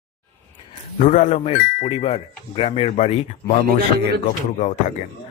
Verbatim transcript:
নুর আলমের পরিবার গ্রামের বাড়ি ময়মনসিংহের গফরগাঁও থাকেন।